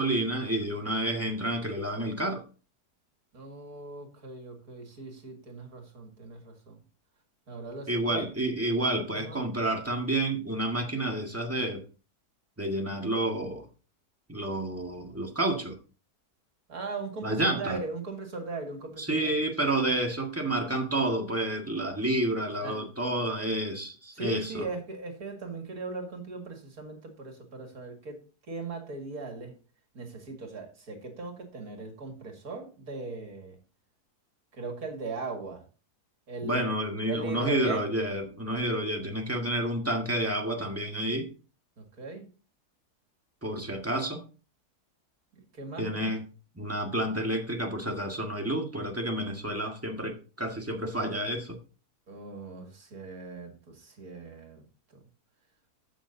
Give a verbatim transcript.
gasolina y de una vez entran a que le laven el carro. Ok, ok, sí, sí, tienes razón, tienes razón. Ahora lo estoy Igual, viendo. i- igual puedes Ajá. comprar también una máquina de esas de, de llenar lo- lo- los cauchos, Ah, un las compresor de llantas. aire, un compresor de aire, un compresor de aire. Sí, pero de esos que marcan todo, pues las libras, Ah, la, todo es sí, sí, es eso. que, es que también quería hablar contigo precisamente por eso, para saber qué, qué materiales necesito. O sea, sé que tengo que tener el compresor de, creo que el de agua, el, Bueno, ni- el unos hidrojet, hidrojet, unos hidrojet, tienes que tener un tanque de agua también ahí, ¿ok? por si acaso. ¿Qué más, qué más? Tienes una planta eléctrica por si acaso no hay luz. Acuérdate que en Venezuela siempre, casi siempre falla eso. Oh, cierto, cierto.